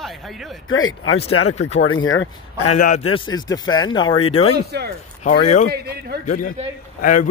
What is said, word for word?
Hi, how you doing? Great. I'm Static Recording here, Hi. and uh, this is Defend. How are you doing? Hello, sir. How are you? Okay, they didn't hurt Good, you, did they? Uh,